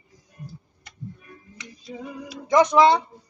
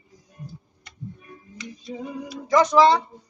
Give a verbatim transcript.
Joshua.